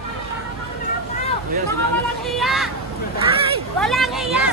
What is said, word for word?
Walang hiya! Ay! Walang hiya!